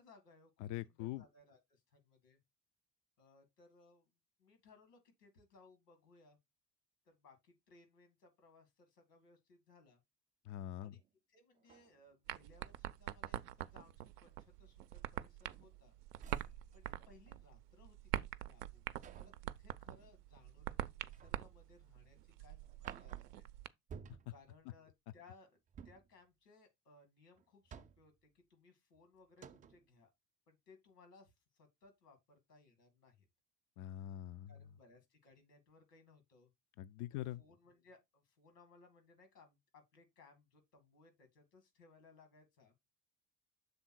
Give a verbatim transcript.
जागा आहे हो, खूप अरे सुंदर खूप. जागा आहे राजस्थानमध्ये. अ, तर अ, मी ठरवलं की तिथे जाऊ बघूया. तर बाकी ट्रेन-वेनचा प्रवास तर सगळा व्यवस्थित झाला हां. आणि तिथे म्हणजे अ, गेल्यावर सुद्धा मला इतकं जाणवलं स्वच्छ सुंदर परिसर होता. पण जी पहिली रात्र होती खूप खराब हो. म्हणजे मला तिथे खरं जाणवलं की निसर्गामध्ये राहण्याची काय मजा असते. कारण अ, त्या त्या कॅम्पचे अ, नियम खूप सोपे होते, की तुम्ही फोन वगैरे तुमचे घ्या, पण ते तुम्हाला सतत वापरता येणार नाहीत. कारण हां. बऱ्याच ठिकाणी नेटवर्कही नव्हतं हो. अगदी तर खरं. फोन म्हणजे फोन आम्हाला म्हणजे नाही का आम आपले कॅम्प जो तंबू आहे त्याच्यातच ठेवायला लागायचा.